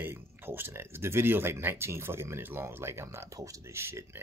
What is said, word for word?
posting that. The video is like nineteen fucking minutes long. It's like, I'm not posting this shit, man.